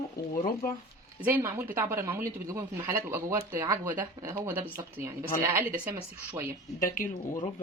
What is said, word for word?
وربع زي المعمول بتاع بره، المعمول اللي انتوا بتجيبوه في المحلات ويبقى جواه عجوه، ده هو ده بالظبط يعني، بس اقل دسامه شويه. ده كيلو وربع.